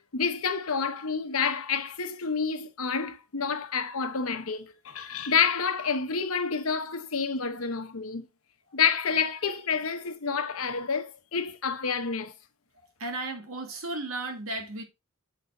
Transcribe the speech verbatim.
Wisdom taught me that access to me is earned, not a- automatic. That not everyone deserves the same version of me. That selective presence is not arrogance, it's awareness. And I have also learned that with